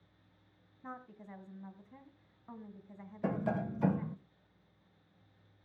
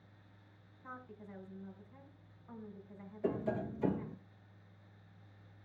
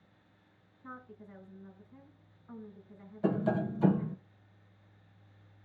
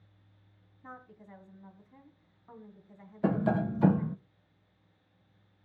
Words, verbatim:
Not because I was in love with him, only because I had lived with him.